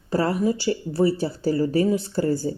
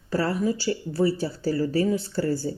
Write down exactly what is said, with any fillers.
прагнучи витягти людину з кризи.